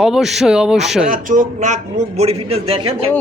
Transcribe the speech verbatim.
অবশ্যই অবশ্যই চোখ নাক মুখ বডি ফিটনেস দেখেন।